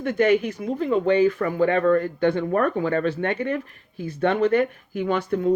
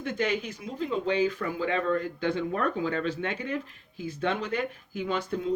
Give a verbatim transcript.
the day, he's moving away from whatever it doesn't work and whatever's negative. He's done with it. He wants to move